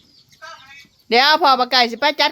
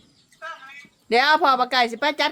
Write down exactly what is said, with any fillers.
เดี๋ยวพอปลาไก่สิป้าจัด